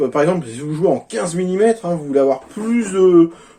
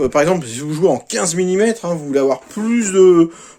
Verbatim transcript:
par exemple, si vous jouez en quinze millimètres, hein, vous voulez avoir plus de